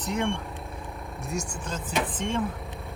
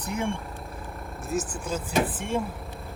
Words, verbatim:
двісті тридцять сім.